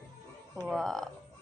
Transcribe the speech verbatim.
Wow.